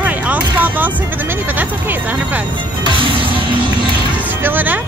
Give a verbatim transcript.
All right, all small balls here for the mini, but that's okay. It's a hundred bucks. Just fill it up.